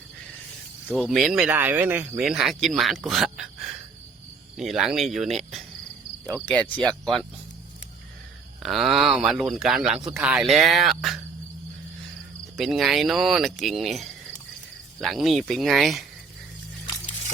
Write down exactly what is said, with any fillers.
สู้เหม็นไม่ได้เว้ยเนี่ยเหม็นหากินหมานกว่านี่หลังนี่อยู่นี่เดี๋ยวแกะเชือกก่อนอ้าวมาลุ้นกันหลังสุดท้ายแล้วจะเป็นไงเนาะนะกิ่งนี่หลังนี่เป็นไง